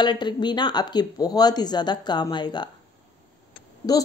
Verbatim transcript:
वाला ट्रिक भी ना आपके बहुत ही ज़्यादा काम आएगा।